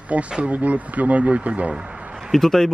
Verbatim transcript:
w Polsce w ogóle kupionego i tak dalej. I tutaj